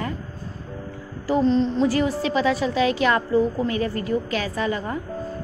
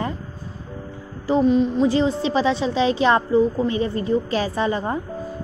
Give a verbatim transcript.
है, तो मुझे उससे पता चलता है कि आप लोगों को मेरा वीडियो कैसा लगा।